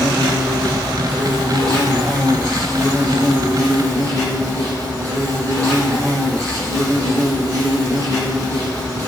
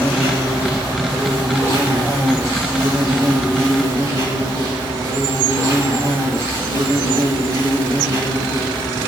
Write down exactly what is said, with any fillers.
(no speech)